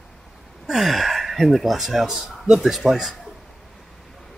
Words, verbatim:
In the glass house. Love this place.